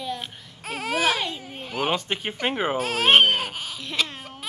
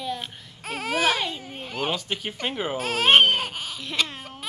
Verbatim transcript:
Yeah. Well, don't stick your finger all the way in there.